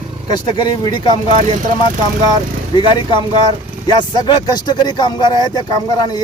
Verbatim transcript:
कष्टकरी विडी कामगार, यंत्रमाग कामगार, बिगारी कामगार या सगळं कष्टकरी कामगार आहेत. त्या कामगारांनी